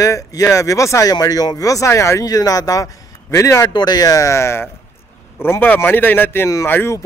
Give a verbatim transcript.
விவசாயம் அழியும். விவசாயம் அழிஞ்சதுனா தான் வெளிநாட்டுடைய ரொம்ப மனித இனத்தின் அழிவு